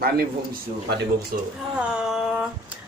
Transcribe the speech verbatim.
Pane bungsu. Pane bungsu. Oh.